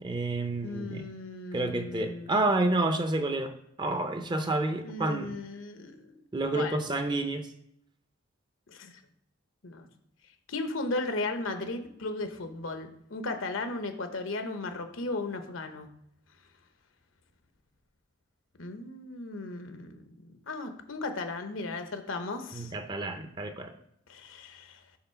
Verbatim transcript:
Eh, creo que este. Mm, Ay, no, ya sé cuál era. Ay, ya sabía. Juan, mm, los grupos ¿cuál? sanguíneos. No sé. ¿Quién fundó el Real Madrid Club de Fútbol? ¿Un catalán, un ecuatoriano, un marroquí o un afgano? Mm, Ah, un catalán, mira, acertamos. En catalán, tal cual.